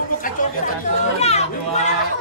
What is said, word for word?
Satu, dua.